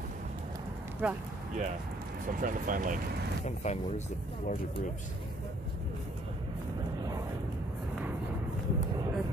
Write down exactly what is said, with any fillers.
Right. Yeah. So I'm trying to find like, I'm trying to find where's the larger groups.